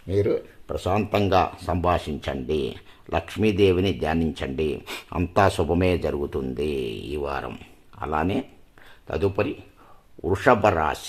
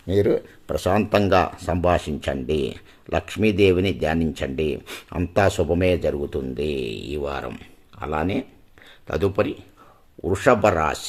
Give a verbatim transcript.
మీరు ప్రశాంతంగా సంభాషించండి, లక్ష్మీదేవిని ధ్యానించండి, అంతా శుభమే జరుగుతుంది ఈ వారం. అలానే తదుపరి వృషభ రాశి.